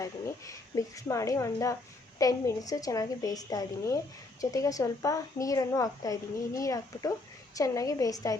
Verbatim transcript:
ಇದ್ದೀನಿ. ಮಿಕ್ಸ್ ಮಾಡಿ ಒಂದು ಟೆನ್ ಮಿನಿಟ್ಸು ಚೆನ್ನಾಗಿ ಬೇಯಿಸ್ತಾ ಇದ್ದೀನಿ. ಜೊತೆಗೆ ಸ್ವಲ್ಪ ನೀರನ್ನು ಹಾಕ್ತಾಯಿದ್ದೀನಿ. ನೀರು ಹಾಕ್ಬಿಟ್ಟು ಚೆನ್ನಾಗಿ ಬೇಯಿಸ್ತಾ ಇದ್ದೀನಿ.